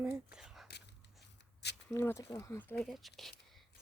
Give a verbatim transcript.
Nie ma tego, aha, klejeczki.